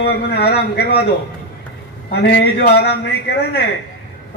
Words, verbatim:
મને આરામ કરવા દો, અને એ જો આરામ નહીં કરે ને